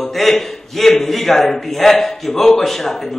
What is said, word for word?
होते, ये मेरी गारंटी है कि वो क्वेश्चन आपके